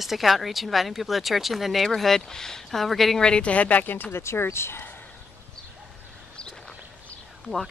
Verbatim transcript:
Stick outreach, inviting people to church in the neighborhood. Uh, we're getting ready to head back into the church. Walk